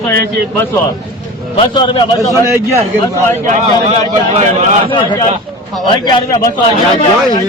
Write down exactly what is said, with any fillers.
બસો બસો રૂપિયા બસો અગિયાર બસો અગિયાર અગિયાર રૂપિયા બસો અગિયાર